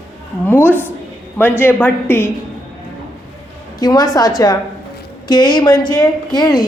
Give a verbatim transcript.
मूस म्हणजे भट्टी किंवा साचा, केळी म्हणजे केळी